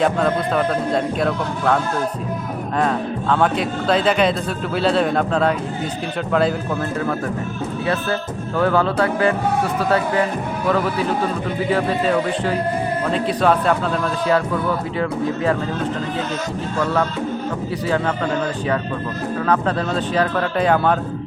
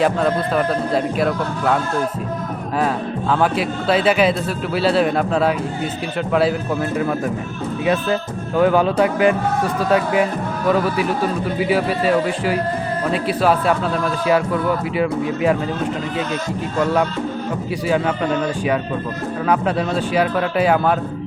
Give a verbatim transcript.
আপনারা বুঝতে পারতেছেন যে আমি কীরকম ক্লান্ত হয়েছি। হ্যাঁ, আমাকে কোথায় দেখা যেতেছে একটু বলে দেবেন, আপনারা একটু স্ক্রিনশট পাঠাইবেন কমেন্টের মাধ্যমে। ঠিক আছে, সবাই ভালো থাকবেন, সুস্থ থাকবেন। পরবর্তী নতুন নতুন ভিডিও পেতে অবশ্যই অনেক কিছু আছে আপনাদের মাঝে শেয়ার করব। ভিডিও বিয়ার মাঝে অনুষ্ঠানে গিয়ে গিয়ে কী কী করলাম সব কিছুই আমি আপনাদের মাঝে শেয়ার করব, কারণ আপনাদের মাঝে শেয়ার করাটাই আমার